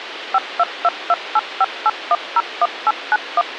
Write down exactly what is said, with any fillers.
(no speech)